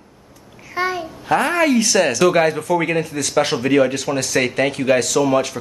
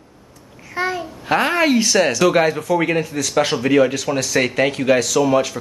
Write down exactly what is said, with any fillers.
Hi. Hi, he says. So guys, before we get into this special video, I just want to say thank you guys so much for